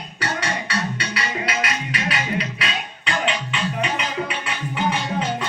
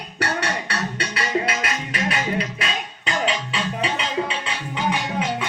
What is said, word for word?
(no speech)